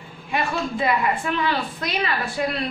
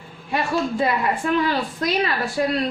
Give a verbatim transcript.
هاخد هقسمها نصين علشان